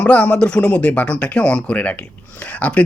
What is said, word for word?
আমরা আমাদের ফোনের মধ্যে বাটনটাকে অন করে রাখি। আপনি